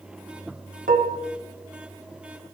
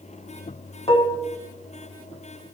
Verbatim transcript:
(no speech)